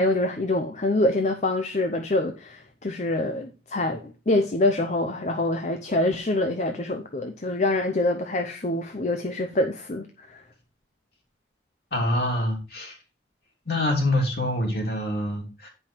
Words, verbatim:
还有就是一种很恶心的方式把这首就是在练习的时候，然后还诠释了一下这首歌，就让人觉得不太舒服，尤其是粉丝。啊，那这么说，我觉得